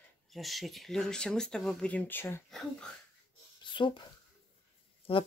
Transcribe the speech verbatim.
зашить. Леруся, мы с тобой будем что? Суп. Суп? Лап...